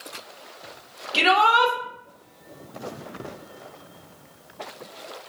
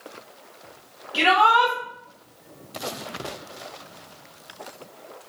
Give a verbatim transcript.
Get off!